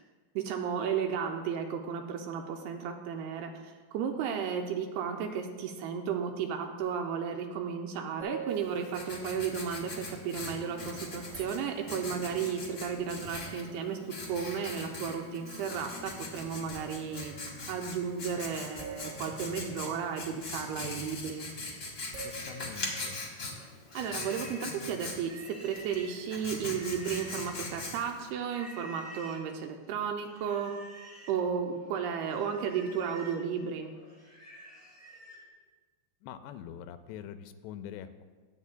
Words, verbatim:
diciamo, eleganti, ecco, che una persona possa intrattenere. Comunque ti dico anche che ti sento motivato a voler ricominciare, quindi vorrei farti un paio di domande per capire meglio la tua situazione e poi magari cercare di ragionarci insieme su come nella tua routine serrata potremmo magari aggiungere qualche mezz'ora e dedicarla ai libri. Certamente. Allora, volevo intanto chiederti se preferisci i libri in formato cartaceo, in formato invece elettronico o qual è, o anche addirittura audiolibri. Ma allora, per rispondere, ecco,